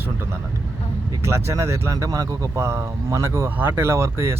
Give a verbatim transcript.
ఉంటుంది అన్నట్టు. ఈ క్లచ్ అనేది ఎట్లా అంటే మనకు ఒక మనకు హార్ట్ ఎలా వర్క్ చేస్తుంది